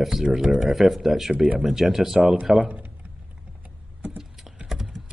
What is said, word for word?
F zero zero F F, that should be a magenta style of color.